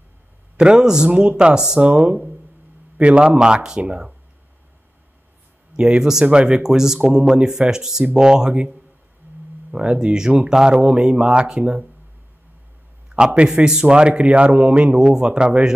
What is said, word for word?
transmutação pela máquina. E aí você vai ver coisas como o Manifesto Ciborgue, né, de juntar homem e máquina, aperfeiçoar e criar um homem novo através